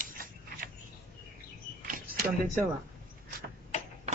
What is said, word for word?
시간 됐죠?